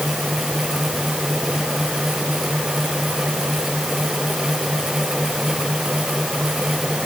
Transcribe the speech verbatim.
(no speech)